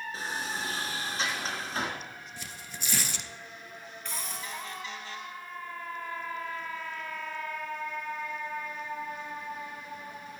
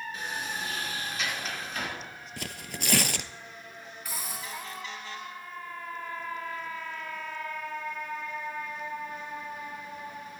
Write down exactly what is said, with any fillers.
(no speech)